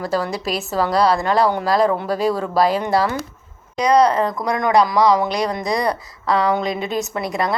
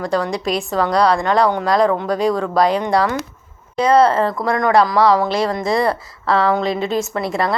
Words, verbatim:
வந்து பேசுவாங்க. அதனால் அவங்க மேலே ரொம்பவே ஒரு பயம்தான். குமரனோட அம்மா அவங்களே வந்து அவங்கள இன்ட்ரடியூஸ் பண்ணிக்கிறாங்க.